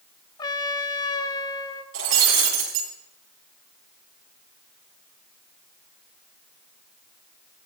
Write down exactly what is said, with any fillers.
(no speech)